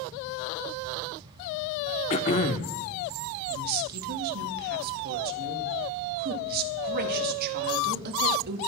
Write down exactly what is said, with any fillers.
Mosquitoes, no passports, no... Goodness gracious, child, don't let that